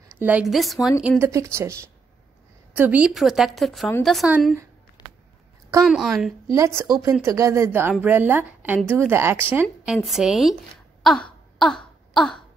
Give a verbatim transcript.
like this one in the picture, to be protected from the sun. Come on, let's open together the umbrella and do the action and say ah, ah, ah.